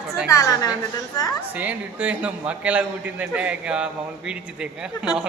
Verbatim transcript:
same ditto ఏందో మక్కేలాగా పుట్టిందంటే ఇంకా మమ్మల్ని పీడించితే ఇంకా